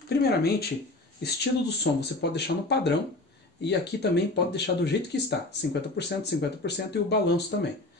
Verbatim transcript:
Primeiramente, estilo do som você pode deixar no padrão, e aqui também pode deixar do jeito que está, cinquenta por cento, cinquenta por cento e o balanço também.